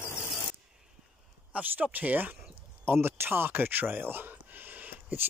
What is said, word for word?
I've stopped here on the Tarka Trail. It's